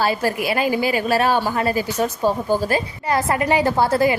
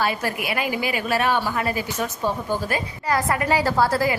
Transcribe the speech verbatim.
வாய்ப்பு இருக்குது. ஏன்னா இனிமேல் ரெகுலராக மகாநதி எபிசோட்ஸ் போக போகுது. சடனாக இதை பார்த்ததும்